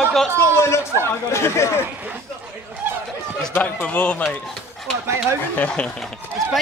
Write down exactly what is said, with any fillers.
I've got, it's not what it looks like. I got it. He's back for more, mate. What, Beethoven?